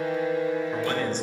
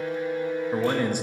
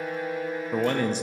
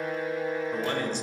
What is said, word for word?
What is